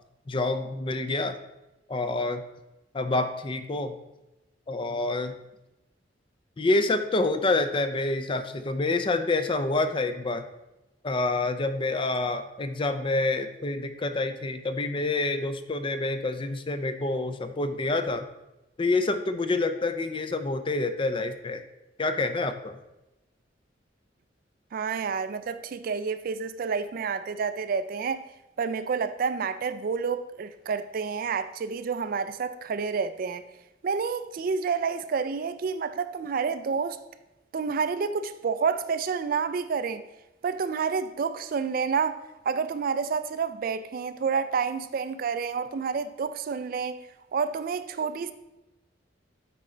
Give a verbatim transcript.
Job मिल गया और अब आप ठीक हो। और ये सब तो होता रहता है मेरे हिसाब से, तो मेरे साथ भी ऐसा हुआ था एक बार। अ, जब मेरा एग्ज़ाम में कोई दिक्कत आई थी, तभी मेरे दोस्तों ने, मेरे कज़िन्स ने मेरे को सपोर्ट दिया था। तो ये सब तो मुझे लगता है कि ये सब होते ही रहता है लाइफ में। क्या कहना है आपका? हाँ यार, मतलब ठीक है, ये फेजेस तो लाइफ में आते जाते रहते हैं। पर मेरे को लगता है मैटर वो लोग करते हैं एक्चुअली जो हमारे साथ खड़े रहते हैं। मैंने एक चीज़ रियलाइज़ करी है कि मतलब तुम्हारे दोस्त तुम्हारे लिए कुछ बहुत स्पेशल ना भी करें, पर तुम्हारे दुख सुन लेना, अगर तुम्हारे साथ सिर्फ बैठें, थोड़ा टाइम स्पेंड करें और तुम्हारे दुख सुन लें और तुम्हें एक छोटी